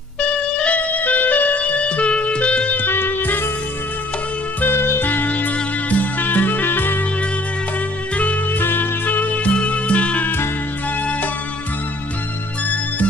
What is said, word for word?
(no speech)